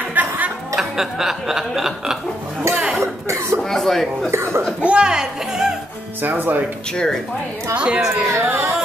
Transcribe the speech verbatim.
What? Sounds like... What? Sounds like cherry. Cherry.